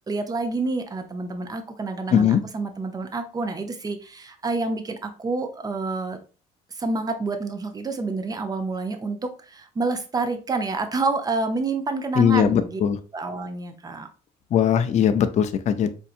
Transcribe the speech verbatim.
lihat lagi nih, eee, teman-teman aku, kenang-kenangan aku Mhm. sama teman-teman aku. Nah itu sih, eee, yang bikin aku, eee, semangat buat nge-vlog itu sebenarnya awal mulanya untuk melestarikan ya atau, eee, menyimpan Iya kenangan betul. gitu awalnya, Kak. Wah iya betul sih, Kak, jad